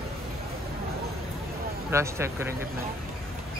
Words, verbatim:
Rush check करें कितना है।